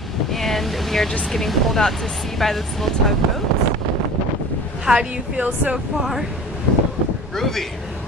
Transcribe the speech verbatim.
and we are just getting pulled out to sea by this little tugboat. How do you feel so far? Groovy.